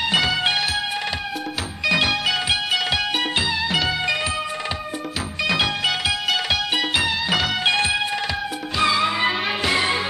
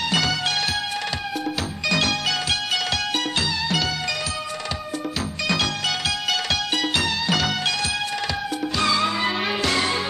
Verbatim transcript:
(no speech)